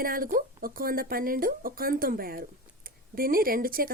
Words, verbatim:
నాలుగు, ఒక వంద పన్నెండు, ఒక వంద తొంభై ఆరు. దీన్ని రెండు చే